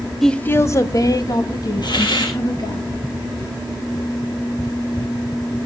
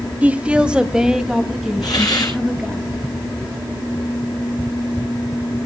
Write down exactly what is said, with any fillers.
He feels a vague obligation to come again.